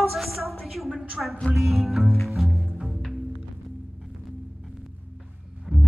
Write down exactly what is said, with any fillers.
Yourself the human trampoline.